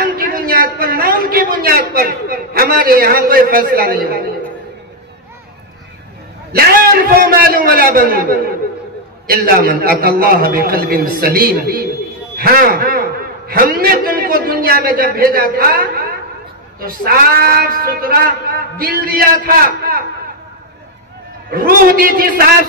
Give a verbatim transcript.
की बुनियाद पर, नाम की बुनियाद पर हमारे यहाँ कोई फैसला नहीं होगा। ला यनफ़उ मालुन वला बनुन इल्ला मन अतल्लाह बिक़ल्बिन सलीम। हाँ, हमने तुमको दुनिया में जब भेजा था तो साफ सुथरा दिल दिया था, रूह दी थी साफ